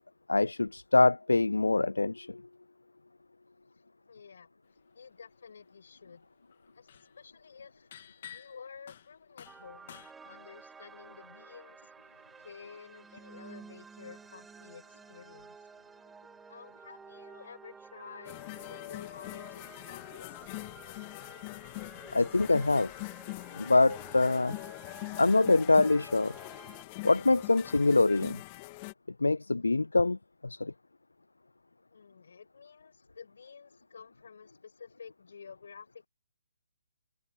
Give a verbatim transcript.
I should start paying more attention. Yeah, you definitely should. Especially if you are brewing at home. Understanding the beans can elevate your coffee experience. Um, have you ever tried making your own coffee? I think I have, but uh, I'm not entirely sure. What makes them single origin? It makes the bean come. Oh, sorry. Mm, it means the beans come from a specific geographic